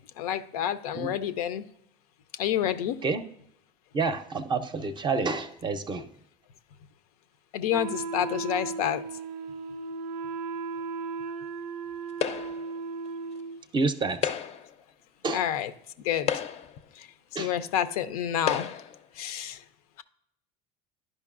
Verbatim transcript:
I like that. I'm ready then. Are you ready? Okay. Yeah, I'm up for the challenge. Let's go. Do you want to start or should I start? You start. All right, good. So we're starting now.